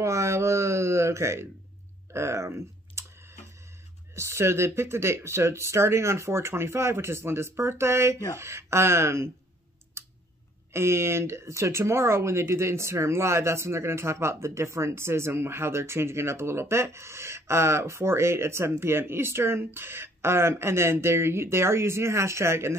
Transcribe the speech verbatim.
Okay. Um, so they picked the date. So it's starting on four twenty-five, which is Linda's birthday. Yeah. Um, and so tomorrow when they do the Instagram Live, that's when they're going to talk about the differences and how they're changing it up a little bit. Uh, four eight at seven P M Eastern. Um, and then they're, they are using a hashtag, and the